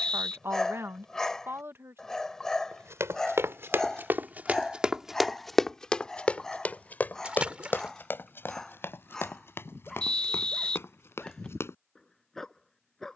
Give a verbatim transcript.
charge all round, followed her to the